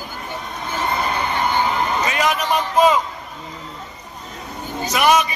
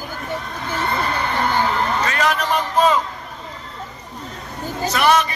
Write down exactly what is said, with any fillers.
Kaya naman po, sa akin